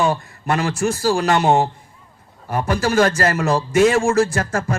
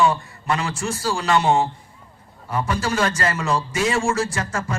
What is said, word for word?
మనము చూస్తూ ఉన్నాము పంతొమ్మిదో అధ్యాయంలో దేవుడు జత